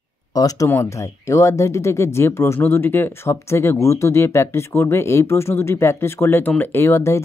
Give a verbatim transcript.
অষ্টম অধ্যায়। এই অধ্যায়টি থেকে যে প্রশ্ন দুটিকে সব থেকে গুরুত্ব দিয়ে প্র্যাকটিস করবে, এই প্রশ্ন দুটি প্র্যাকটিস করলে তোমরা এই অধ্যায়